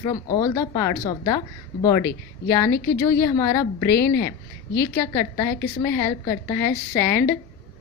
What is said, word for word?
From all the parts of the body. यानी कि जो ये हमारा ब्रेन है ये क्या करता है, किस में हेल्प करता है, सैंड